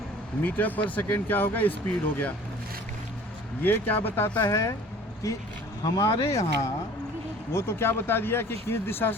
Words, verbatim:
Metre पर second क्या होगा, स्पीड हो गया। ये क्या बताता है कि हमारे यहाँ वो तो क्या बता दिया कि किस दिशा